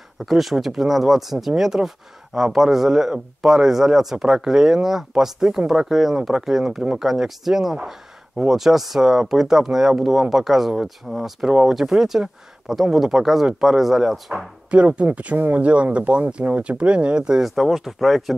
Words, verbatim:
Крыша утеплена двадцать сантиметров, пароизоля... пароизоляция проклеена, по стыкам проклеена, проклеено примыкание к стенам. Вот, сейчас поэтапно я буду вам показывать сперва утеплитель, потом буду показывать пароизоляцию. Первый пункт, почему мы делаем дополнительное утепление, это из-за того, что в проекте